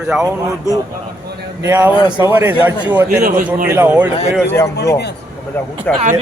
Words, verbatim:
જવાનું હતું ને હવે સવારે જાચ્યું અત્યારે ચોટીલા હોલ્ડ કર્યો છે. આમ જો બધા ઉતા છે.